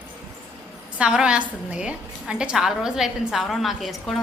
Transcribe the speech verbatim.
సమరం వేస్తుంది. అంటే చాలా రోజులు అయిపోయింది సమరం నాకు వేసుకోవడం